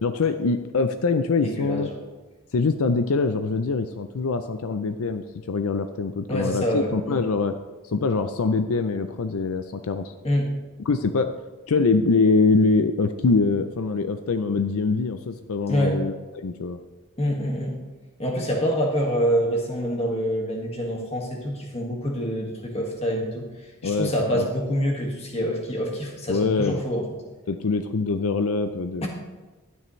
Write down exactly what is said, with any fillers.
Genre, tu vois, ils- off-time, tu vois, ils sont. Décalage. C'est juste un décalage. Genre, je veux dire, ils sont toujours à cent quarante B P M si tu regardes leur tempo de Ouais, c'est ça, chorégraphie. Ils sont ouais. pas genre, euh, ils sont pas genre cent B P M et le prod est à cent quarante. Hmm. Du coup, c'est pas. Tu vois, les, les, les off-key, euh, enfin, non, les off-time en mode D M V, en soi, c'est pas vraiment des Ouais. off-time, tu vois. Hmm, hmm, hmm. Et en plus, il y a plein de rappeurs euh, récents, même dans le, la new gen en France et tout, qui font beaucoup de, de trucs off-time et tout. Je trouve Ouais, que ça c'est passe ça. beaucoup mieux que tout ce qui est off-key. Off-key, ça sonne toujours Ouais, faux, en fait. t'as tous les trucs d'overlap, de.